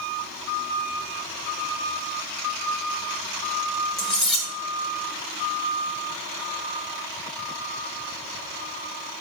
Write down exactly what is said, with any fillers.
(no speech)